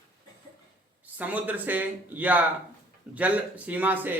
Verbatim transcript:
समुद्र से या जल सीमा से